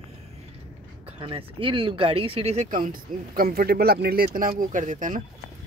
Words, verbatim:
खाने से ये गाड़ी की सीढ़ी से कंफर्टेबल अपने लिए इतना वो कर देता है ना